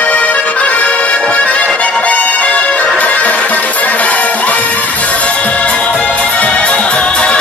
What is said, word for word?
(no speech)